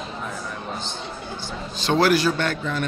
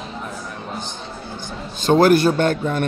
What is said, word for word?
So what is your background